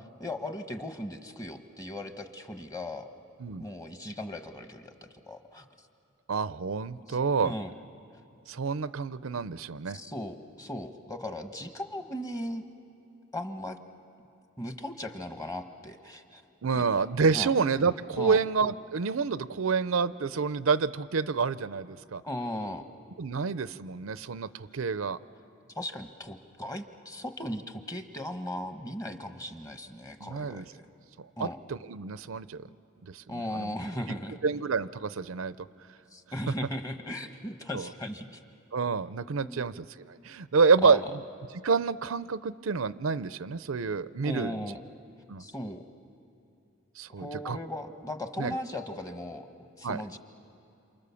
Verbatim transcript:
いや歩いてごふんで着くよって言われた距離が、うん、もういちじかんぐらいかかる距離だったりとか。あ、本当、うん、そんな感覚なんでしょうね。そうそう、だから時間にあんま無頓着なのかなって。うん、でしょうね。だって公園が、日本だと公園があって、そこに大体時計とかあるじゃないですか。うん、ないですもんね、そんな時計が。確かにと外外に時計ってあんま見ないかもしれないですね、海外で。そう、うん、あってもでも盗まれちゃうんですよね。ビッグベンぐらいの高さじゃないと。確かに。うん、なくなっちゃいますよ、次の日。だからやっぱ時間の感覚っていうのがないんでしょうね、そういう見る。うん、そう。そう、これはなんか東南アジアとかでも、その、はい